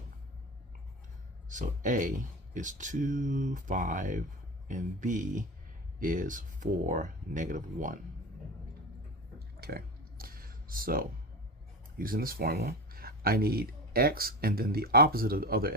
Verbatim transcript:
So A is two, five, and B is four, negative one. Okay, so using this formula, I need X and then the opposite of the other